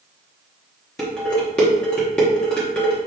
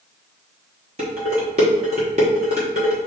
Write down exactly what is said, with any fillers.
(no speech)